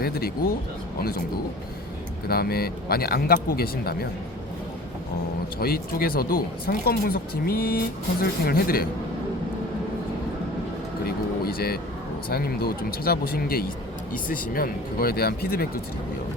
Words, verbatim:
해드리고 어느 정도. 그 다음에 만약 안 갖고 계신다면 어, 저희 쪽에서도 상권 분석팀이 컨설팅을 해드려요. 그리고 이제 사장님도 좀 찾아보신 게 있, 있으시면 그거에 대한 피드백도 드리고요.